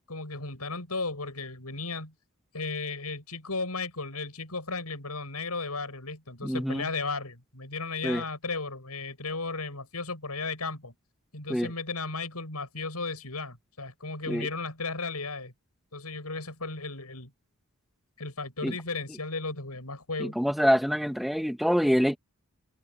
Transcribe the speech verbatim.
como que juntaron todo porque venían eh, el chico Michael, el chico Franklin, perdón, negro de barrio, listo. Entonces Ujú. peleas de barrio. Metieron Sí, allá a Trevor, eh, Trevor eh, mafioso por allá de campo. Entonces sí, meten a Michael mafioso de ciudad. O sea, es como que sí. unieron las tres realidades. Entonces yo creo que ese fue el, el, el, el factor Y, y, diferencial de los demás y juegos. cómo se relacionan entre ellos y todo, y el hecho